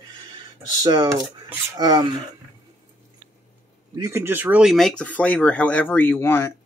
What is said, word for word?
So, um, you can just really make the flavor however you want.